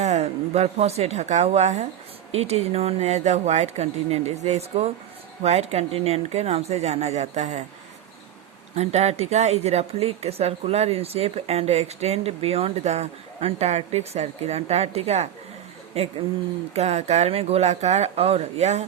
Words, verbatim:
बर्फों से ढका हुआ है। It is known as the white continent, इसलिए इसको वाइट कंटिनेंट के नाम से जाना जाता है। अंटार्कटिका इज रफली circular in shape and extend beyond the Antarctic circle. Antarctica एक का आकार में गोलाकार और यह